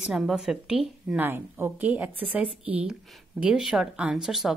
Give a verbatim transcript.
number fifty-nine. Okay, exercise E. Give short answers of